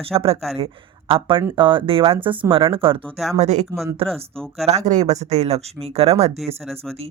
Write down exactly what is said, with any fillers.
अशा प्रकारे आपण देवांचं स्मरण करतो. त्यामध्ये एक मंत्र असतो, कराग्रे बसते लक्ष्मी, करमध्ये सरस्वती,